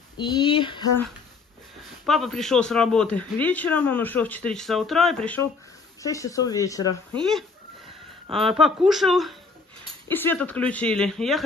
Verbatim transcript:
И папа пришел с работы вечером, он ушел в четыре часа утра и пришел в шесть часов вечера. И покушал, и свет отключили. Я